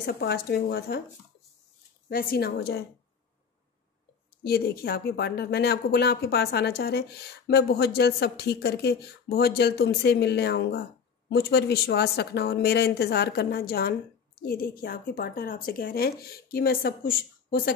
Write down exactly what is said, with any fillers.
ऐसा पास्ट में हुआ था वैसी ना हो जाए। ये देखिए आपके पार्टनर, मैंने आपको बोला आपके पास आना चाह रहे हैं, मैं बहुत जल्द सब ठीक करके बहुत जल्द तुमसे मिलने आऊँगा, मुझ पर विश्वास रखना और मेरा इंतज़ार करना जान। ये देखिए आपके पार्टनर आपसे कह रहे हैं कि मैं सब कुछ हो सके